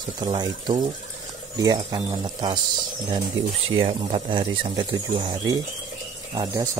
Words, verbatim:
Setelah itu dia akan menetas, dan di usia empat hari sampai tujuh hari ada